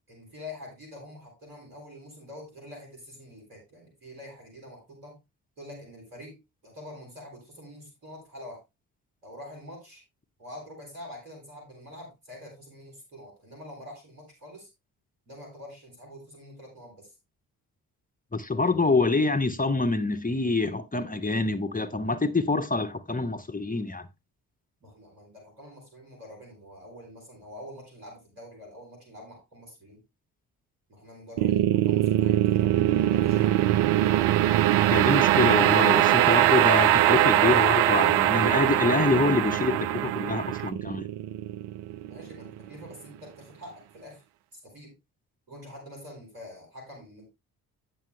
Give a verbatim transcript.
ان في لائحه جديده هم حاطينها من اول الموسم دوت غير لائحه السيزون اللي فات. يعني في لائحه جديده محطوطه تقول لك ان الفريق يعتبر منسحب ويتخصم منه ست نقط في حاله واحده. لو راح الماتش وقعد ربع ساعه بعد كده انسحب من الملعب ساعتها يتخصم منه ست نقط، انما لو ما راحش الماتش خالص ده ما يعتبرش انسحاب ويتخصم منه ثلاث نقط بس. بس برضه هو ليه يعني صمم ان في حكام اجانب وكده؟ طب ما تدي فرصه للحكام المصريين يعني. ما هو ما انت الحكام المصريين مجربين، هو اول مثلا هو اول ماتش نلعبه في الدوري ولا اول ماتش نلعبه مع حكام مصريين؟ ما احنا مجربين حكام مصريين. دي مشكله والله، بس انت برضه ده تكلفه كبيره برضه يعني. الأهلي الاهلي هو اللي بيشيل التكلفه كلها اصلا كمان. ماشي، ما التكلفه بس انت بتاخد حقك في الاخر، تستفيد. ما يكونش حد مثلا في حكم